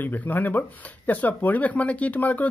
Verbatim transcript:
পৰিৱেশ নহয় নে বাৰু এতিয়া চোৱা পৰিৱেশ মানে কি তোমালোকৰ